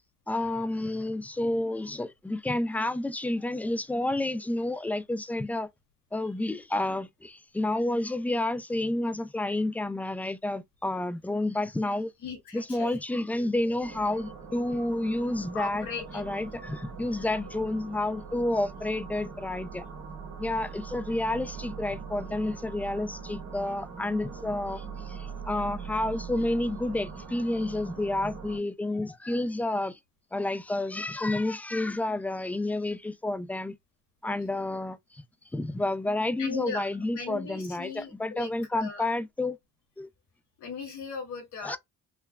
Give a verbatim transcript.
um so so we can have the children in a small age, no, like I said, uh, uh, we uh, now also we are seeing as a flying camera, right, uh, uh, drone, but now the small children, they know how to use that, uh, right, use that drones, how to operate it, right. Yeah, yeah, it's a realistic, right, for them it's a realistic, uh, and it's a uh, have so many good experiences, they are creating skills, uh, uh, like uh, so many skills are uh, innovative for them, and uh, va- varieties And are uh, widely for when we them, right, see but uh, when like uh, compared to when we see about uh,